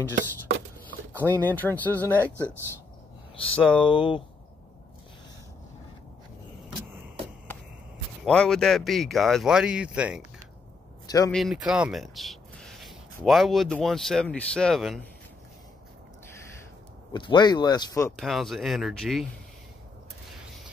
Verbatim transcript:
Just clean entrances and exits. So why would that be, guys? Why do you think? Tell me in the comments. Why would the one seventy-seven, with way less foot-pounds of energy,